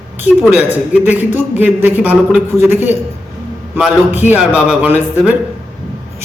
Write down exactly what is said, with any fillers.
কি পড়ে আছে দেখি তো, দেখি ভালো করে খুঁজে দেখি। মা লক্ষ্মী আর বাবা গণেশ দেবের